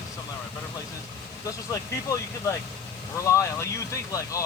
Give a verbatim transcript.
some of our better places. This was like people you could like rely on. Like you would think like, oh,